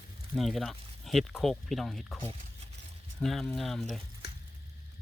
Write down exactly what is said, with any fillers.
นี่พี่น้องเห็ดโคกพี่น้องเห็ดโคกงามงามเลย